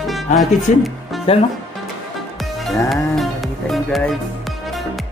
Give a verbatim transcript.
ah, kitchen. Yan, no? Yan, nakikita nyo guys.